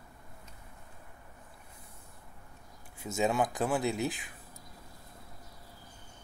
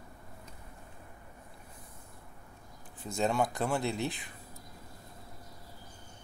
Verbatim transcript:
Fizeram uma cama de lixo.